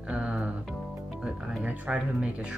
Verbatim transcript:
uh, but I, I try to make it